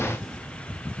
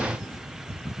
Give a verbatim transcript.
(no speech)